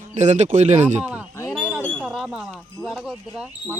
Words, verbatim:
లేదంటే కొయ్యలేనని చెప్పు.